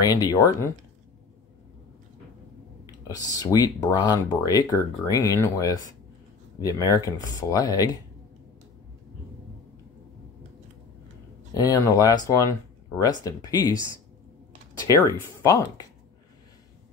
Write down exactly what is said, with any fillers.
Randy Orton. A sweet Braun Breaker green with the American flag. And the last one, rest in peace, Terry Funk.